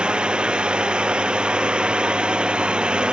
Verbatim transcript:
(no speech)